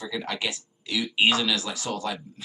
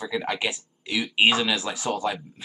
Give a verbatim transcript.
freaking, I guess, using as like sort of like